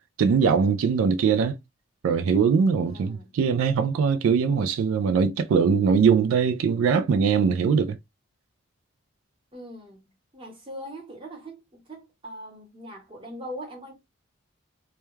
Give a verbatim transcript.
chỉnh giọng chỉnh đồ này kia đó, rồi hiệu ứng rồi. Chứ em thấy không có kiểu giống hồi xưa mà nội chất lượng nội dung tới kiểu rap mà nghe mình hiểu được á. Ừ. Ngày xưa nhá chị rất là thích thích ờ, nhạc của Đen Vâu á, em có